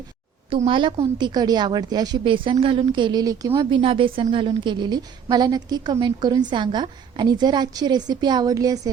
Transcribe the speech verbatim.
तुम्हाला कोणती कढी आवडते, अशी बेसन घालून केलेली किंवा बिना बेसन घालून केलेली, मला नक्की कमेंट करून सांगा। आणि जर आजची रेसिपी आवडली असेल